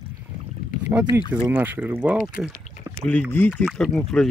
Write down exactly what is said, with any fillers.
Смотрите за нашей рыбалкой, глядите, как мы проведем.